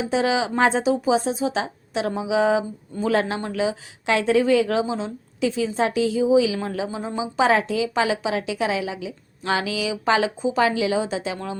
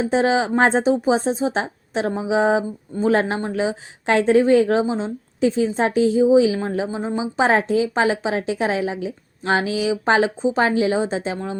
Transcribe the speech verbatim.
तर माझा तो उपवासच होता, तर मग मुलांना म्हटलं काहीतरी वेगळं म्हणून टिफिनसाठीही होईल म्हणलं, म्हणून मग पराठे पालक पराठे करायला लागले. आणि पालक खूप आणलेला होता त्यामुळं